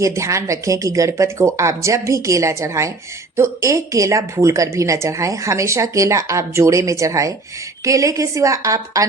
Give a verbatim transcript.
ये ध्यान रखें कि गणपति को आप जब भी केला चढ़ाएं तो एक केला भूलकर भी न चढ़ाएं। हमेशा केला आप जोड़े में चढ़ाएं। केले के सिवा आप